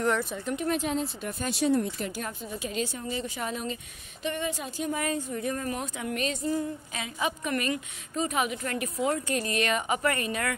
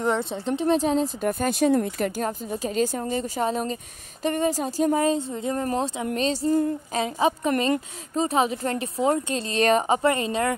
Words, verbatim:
Viewers welcome to my channel Sudra fashion. उम्मीद करती हूँ आप सब लोग खैरियत से होंगे, खुशहाल होंगे। तो व्यूअर्स आज ही हमारे इस वीडियो में most amazing and upcoming two thousand twenty four के लिए अपर इनर